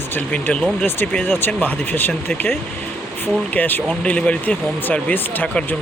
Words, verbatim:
digital প্রিন্টের loan ড্রেসটি পেয়ে যাচ্ছেন মাহাদি ফ্যাশন থেকে ফুল ক্যাশ অন ডেলিভারিতে হোম সার্ভিস ঢাকার জন্য